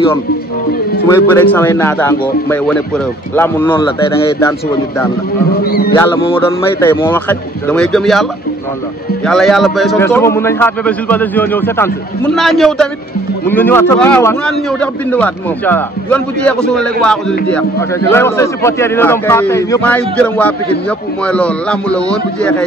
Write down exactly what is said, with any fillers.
yoon su may bëreeg samay naataangoo may wane preuve làmb noonu la tey da ngay daan suba ñu daan la yàlla moo ma doon may tey moo ma xaj damay gëm yàlla yàlla yàlla bay sa tool mun nañ xaar Bébé Jules Baldé Junior ñëw seetaan mun naa ñëw tamit mun nga ñëwaat sa binduwaat mun naa ñëw dax binduwaat moom yoon bu jeexu suba léegi waaxu dul jeex looy wax say supporters yi la doon xaar tey ñëpp maa ngi gërëm waa Pikine ñëpp mooy loolu làmb la woon bu jeexee